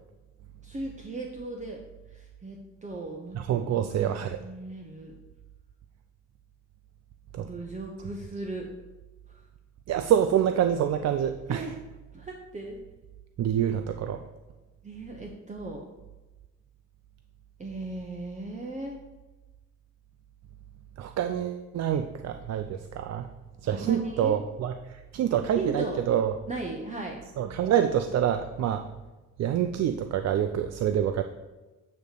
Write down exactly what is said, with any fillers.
そういう系統で、えっと、方向性は、はい。と侮辱する。いや、そう、そんな感じ、そんな感じ。待って。理由のところ。理由、えっと、えー、他に何かないですか？じゃあヒントは、ヒントは書いてないけど、ない、はい。そう考えるとしたら、まあ、ヤンキーとかがよくそれで分か